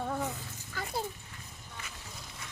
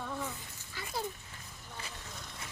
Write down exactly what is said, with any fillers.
Akin.